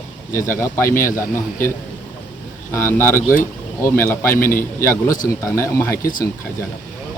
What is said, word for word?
যে জায়গা পাইমে জানো হাंके नारगै ओ मेला पाइमेनि यागुलो जों थांनाय अमाहायके जों खायजागोन